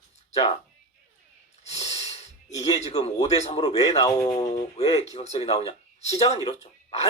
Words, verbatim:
자, 이게 지금 오 대 삼으로 왜 나오, 왜 기각설이 나오냐. 시장은 이렇죠.